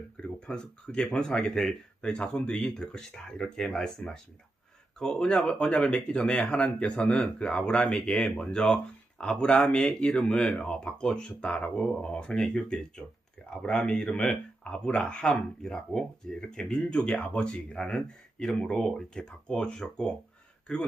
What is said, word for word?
그리고 번성, 크게 번성하게 될 너희 자손들이 될 것이다. 이렇게 말씀하십니다. 그 언약을, 언약을 맺기 전에 하나님께서는 그 아브라함에게 먼저 아브라함의 이름을 어, 바꿔주셨다라고 어, 성경에 기록되어 있죠. 그 아브라함의 이름을 아브라함이라고 이렇게 민족의 아버지라는 이름으로 이렇게 바꿔주셨고, 그리고